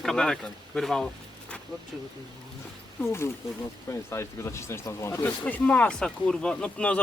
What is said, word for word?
Kabelek wyrwało. Tu był to, no, pewnie stać, tylko zacisnąć tam włączyć. To jest jakaś masa, kurwa. No, no